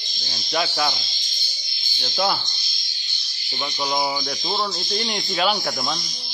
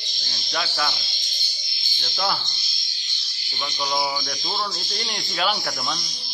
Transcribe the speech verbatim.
dengan cakar. Ya toh, coba kalau dia turun itu ini tiga langkah teman.